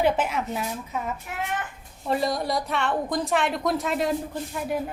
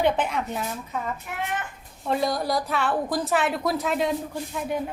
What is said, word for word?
เดี๋ยวไปอาบน้ำครับโอ้เลอะเลอะเท้าอู้คุณชายดูคุณชายเดินดูคุณชายเดิน